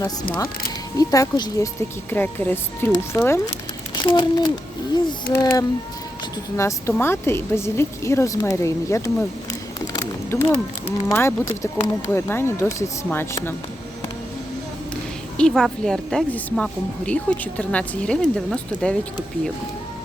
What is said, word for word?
на смак. І також є такі крекери з трюфелем чорним і з, що тут у нас томати, базилік і розмарин. Я думаю, думаю, має бути в такому поєднанні досить смачно. І вафлі Артек зі смаком горіху чотирнадцять гривень дев'яносто дев'ять копійок.